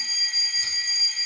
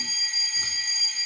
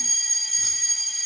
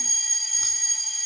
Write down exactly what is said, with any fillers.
(no speech)